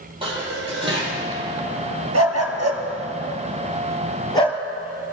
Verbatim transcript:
(no speech)